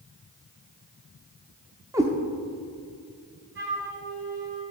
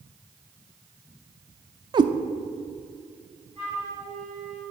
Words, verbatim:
(no speech)